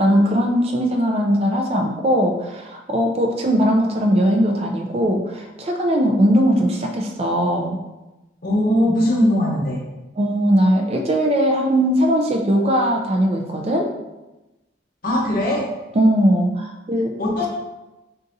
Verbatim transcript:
나는 그런 취미 생활은 잘 하지 않고, 어, 뭐, 지금 말한 것처럼 여행도 다니고, 최근에는 운동을 좀 시작했어. 어, 무슨 운동 하는데? 어, 나 일주일에 한 세 번씩 요가 다니고 있거든? 아, 그래? 어, 그, 어떤,